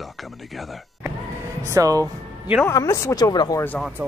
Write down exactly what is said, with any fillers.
It's all coming together. So, you know, I'm going to switch over to horizontal.